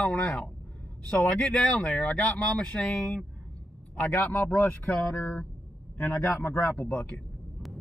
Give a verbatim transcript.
on out. So I get down there, I got my machine, I got my brush cutter, and I got my grapple bucket.